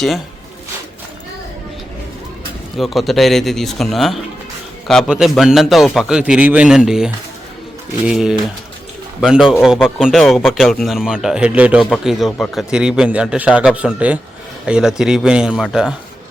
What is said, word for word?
ఇక కొత్త టైర్ అయితే తీసుకున్నా. కాకపోతే బండి అంతా ఒక పక్కకు తిరిగిపోయిందండి. ఈ బండి ఒక పక్క ఉంటే ఒక పక్క వెళ్తుంది అనమాట. హెడ్ లైట్ ఒక పక్క, ఇది ఒక పక్క తిరిగిపోయింది. అంటే షాక్ అప్స్ ఉంటాయి, అవి ఇలా తిరిగిపోయినాయి అనమాట.